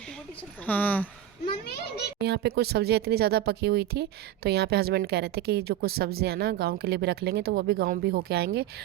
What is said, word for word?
हाँ यहाँ पे कुछ सब्जियाँ इतनी ज़्यादा पकी हुई थी तो यहाँ पे हस्बैंड कह रहे थे कि जो कुछ सब्जियाँ ना गांव के लिए भी रख लेंगे तो वो भी गांव भी होके आएंगे।